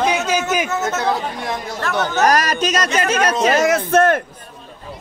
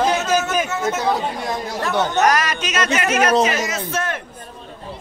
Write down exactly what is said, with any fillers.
ঠিক ঠিক ঠিক ঠিক আছে ঠিক আছে